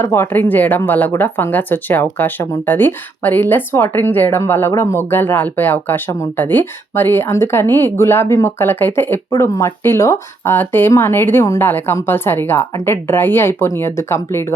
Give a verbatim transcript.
Watering చేయడం వల్ల కూడా ఫంగస్ వచ్చే అవకాశం ఉంటుంది. మరి లెస్ వాటరింగ్ చేయడం వల్ల కూడా మొగ్గలు రాలిపోయే అవకాశం ఉంటుంది. మరి అందుకని గులాబీ మొక్కలకైతే ఎప్పుడు మట్టిలో తేమ అనేది ఉండాలి కంపల్సరీగా, అంటే డ్రై అయిపోనియద్దు కంప్లీట్గా.